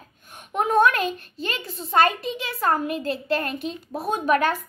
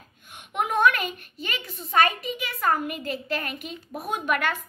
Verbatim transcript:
उन्होंने ये सोसाइटी के सामने देखते हैं कि बहुत बड़ा